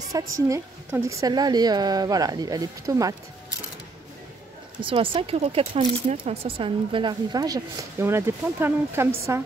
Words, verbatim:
satinée, tandis que celle-là, elle, euh, voilà, elle, elle est plutôt mate. Ils sont à cinq euros quatre-vingt-dix-neuf, hein, ça c'est un nouvel arrivage. Et on a des pantalons comme ça,